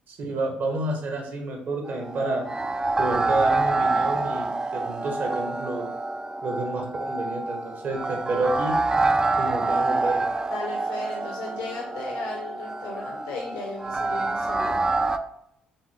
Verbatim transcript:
Sí, va- vamos a hacer así mejor también para poder dar mi opinión y que juntos saquemos lo, lo que es más conveniente. Entonces, te espero aquí y nos podemos ver. Dale, Fer, entonces llégate al restaurante y ya yo me salí enseguida.